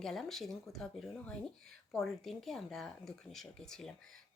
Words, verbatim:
গেলাম, সেদিন কোথাও বেরোনো হয়নি। পরের দিনকে আমরা দক্ষিণেশ্বর গেছিলাম।